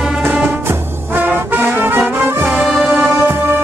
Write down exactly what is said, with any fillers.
(no speech)